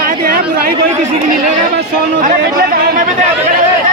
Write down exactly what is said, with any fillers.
बुराई कोई किसी की नहीं लेगा, बस सौ